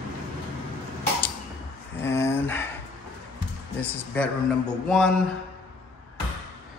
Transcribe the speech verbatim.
And this is bedroom number one.